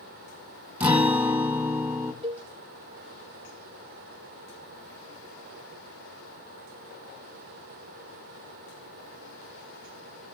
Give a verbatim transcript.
(no speech)